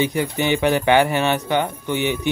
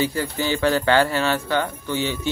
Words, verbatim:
देख सकते हैं ये पहले पैर है ना इसका, तो ये